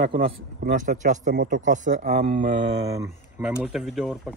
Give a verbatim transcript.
Cunosc cunoaște această motocasă, am uh, mai multe videouri pe